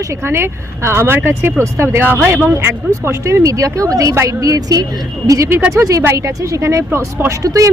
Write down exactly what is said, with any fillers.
সেখানে আমার কাছে প্রস্তাব দেওয়া হয় এবং একদম স্পষ্টই আমি মিডিয়াকেও যেই বাইট দিয়েছি, বিজেপির কাছেও যেই বাইট আছে সেখানে স্পষ্টতই